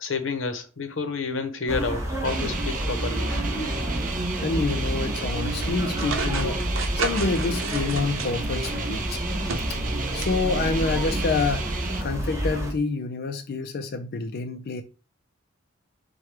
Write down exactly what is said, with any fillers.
shaping us before we even figure out how to speak properly. And you know, it's honestly speaking, some babies still on perfect speech. So I'm uh, just uh, confident that the universe gives us a built-in play.